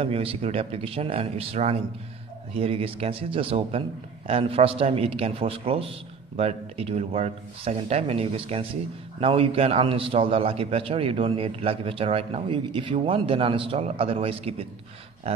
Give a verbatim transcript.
M U I security application and it's running. Here you guys can see, just open, and first time it can force close, but it will work second time, and you guys can see now you can uninstall the Lucky Patcher. You don't need Lucky Patcher right now. You, if you want, then uninstall, otherwise keep it. And